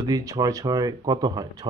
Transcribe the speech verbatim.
যদি ছয় ছয় কত হয়?